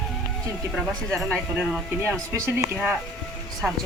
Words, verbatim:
चिंटिफ्रा बासो जाना नायथ'नो र' दिनै आं स्पेसियेलि बेहा साबजेक्ट